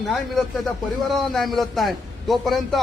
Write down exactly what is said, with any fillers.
न्याय मिळत नाही, त्या परिवाराला न्याय मिळत नाही तोपर्यंत